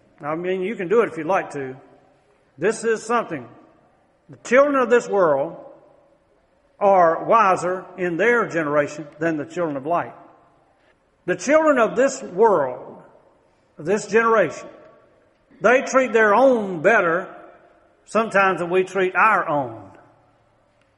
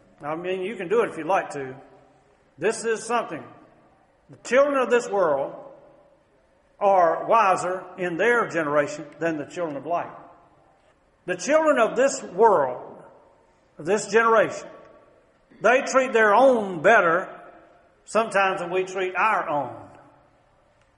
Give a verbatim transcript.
I mean, you can do it if you'd like to. This is something. The children of this world are wiser in their generation than the children of light. The children of this world, of this generation, they treat their own better sometimes than we treat our own.